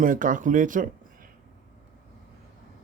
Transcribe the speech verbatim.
my calculator.